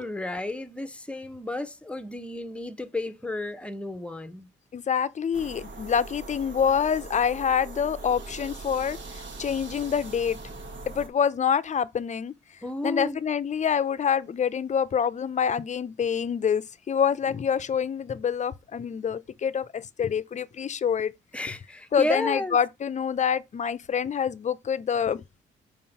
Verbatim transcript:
Ride the same bus or do you need to pay for a new one? Exactly. Lucky thing was I had the option for changing the date. If it was not happening, then Oh, definitely I would have get into a problem by again paying this. He was like, "You are showing me the bill of, I mean, the ticket of yesterday. Could you please show it?" So then I yes. got to know that my friend has booked the